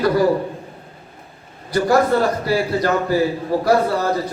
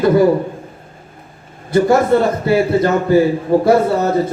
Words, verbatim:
तो जो कर्ज रखते थे जहाँ पे वो कर्ज आज